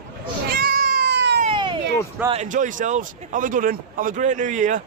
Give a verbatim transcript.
Yay! Good. Right, enjoy yourselves. Have a good one. Have a great new year.